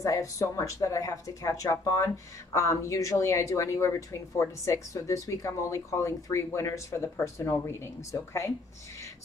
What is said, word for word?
I have so much that I have to catch up on. Um, usually I do anywhere between four to six. So this week I'm only calling three winners for the personal readings, okay?